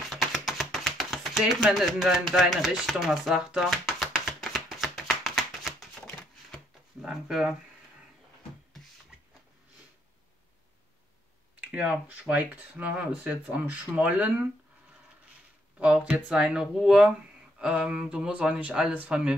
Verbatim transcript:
Statement in deine Richtung. Was sagt er? Danke. Ja, schweigt. Ne? Ist jetzt am Schmollen. Braucht jetzt seine Ruhe. Ähm, du musst auch nicht alles von mir